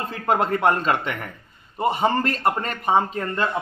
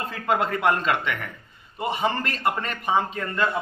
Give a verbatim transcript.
feed पर बकरी पालन करते हैं, तो हम भी अपने फार्म के अंदर